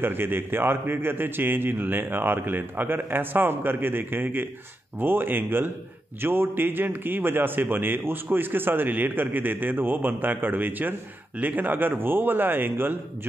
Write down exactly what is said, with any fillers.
करके देखते हैं। आर्क रेट कहते हैं चेंज इन आर्क लेंथ। अगर ऐसा हम करके देखें कि वो एंगल जो टेंजेंट की वजह से बने उसको इसके साथ रिलेट करके देते हैं तो वो बनता है कर्वेचर। लेकिन अगर वो वाला एंगल जो